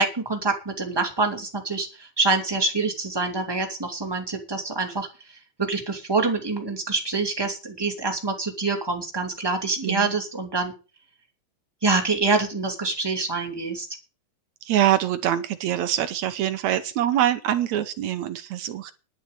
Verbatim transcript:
direkten Kontakt mit dem Nachbarn ist es natürlich scheint sehr schwierig zu sein. Da wäre jetzt noch so mein Tipp, dass du einfach wirklich, bevor du mit ihm ins Gespräch gehst gehst, erst mal zu dir kommst, ganz klar dich Mhm. erdest und dann, ja, geerdet in das Gespräch reingehst. Ja, du, danke dir. Das werde ich auf jeden Fall jetzt noch mal in Angriff nehmen und versuchen.